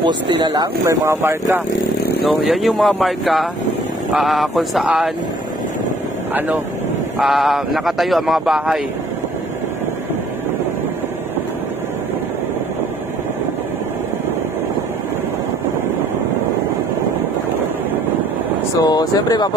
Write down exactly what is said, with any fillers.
poste na lang, may mga marka. No, yan yung mga marka uh, kung saan ano uh, nakatayo ang mga bahay. So, siyempre